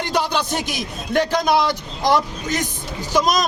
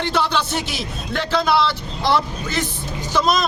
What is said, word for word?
दाद रसी की, लेकिन आज आप इस तमाम